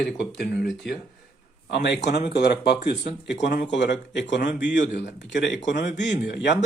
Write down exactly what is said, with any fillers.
helikopterini üretiyor. Ama ekonomik olarak bakıyorsun, ekonomik olarak ekonomi büyüyor diyorlar. Bir kere ekonomi büyümüyor. Yanda